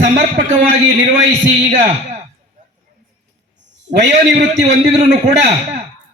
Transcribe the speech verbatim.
ಸಮರ್ಪಕವಾಗಿ ನಿರ್ವಹಿಸಿ ಈಗ ವಯೋನಿವೃತ್ತಿ ಹೊಂದಿದ್ರು ಕೂಡ